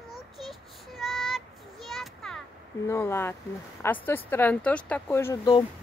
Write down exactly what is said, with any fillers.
Ну ладно. А с той стороны тоже такой же дом.